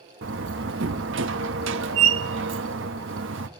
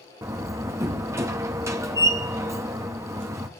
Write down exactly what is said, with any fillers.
(no speech)